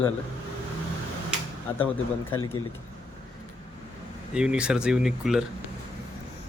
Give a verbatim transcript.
झालं आता होते बंद, खाली केले की. Unique सरचं unique cooler